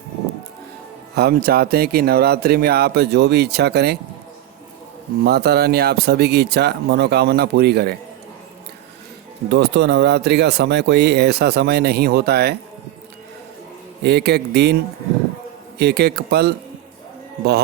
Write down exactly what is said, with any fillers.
हम चाहते हैं कि नवरात्रि में आप जो भी इच्छा करें, माता रानी आप सभी की इच्छा मनोकामना पूरी करें। दोस्तों, नवरात्रि का समय कोई ऐसा समय नहीं होता है। एक एक दिन, एक एक पल बहुत